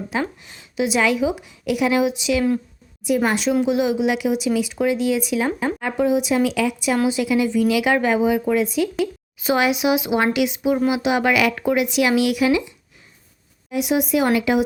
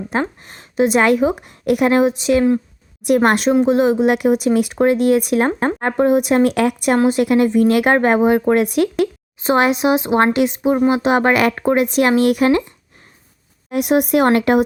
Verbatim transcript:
করতাম। তো যাই হোক, এখানে হচ্ছে যে মাশরুমগুলো ওইগুলোকে হচ্ছে মিক্সড করে দিয়েছিলাম। তারপরে হচ্ছে আমি এক চামচ এখানে ভিনেগার ব্যবহার করেছি। সয়া সস ওয়ান টিস্পুন মতো আবার অ্যাড করেছি আমি এখানে। সয়া সসে অনেকটা